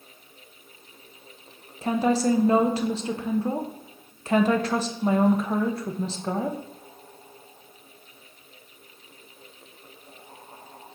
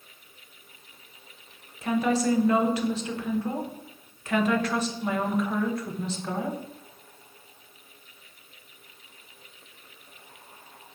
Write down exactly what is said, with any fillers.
Can't I say no to Mister Pendrell? Can't I trust my own courage with Miss Garth?